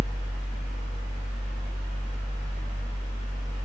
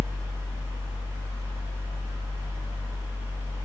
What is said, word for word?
(no speech)